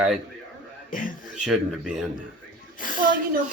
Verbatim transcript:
I shouldn't have been. Well, you know.